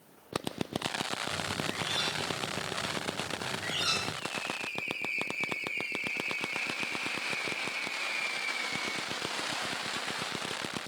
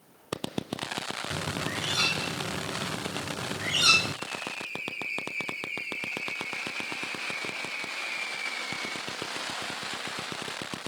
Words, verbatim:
(no speech)